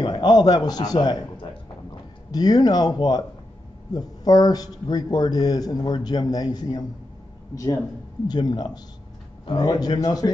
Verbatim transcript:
Anyway, all that was to say, do you know what the first Greek word is in the word gymnasium? Gym. Gymnos. You know uh, what gymnos means?